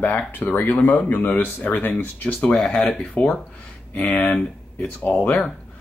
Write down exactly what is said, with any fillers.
back to the regular mode, you'll notice everything's just the way I had it before, and it's all there.